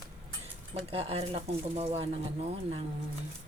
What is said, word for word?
mag-aaral akong gumawa ng ano, ng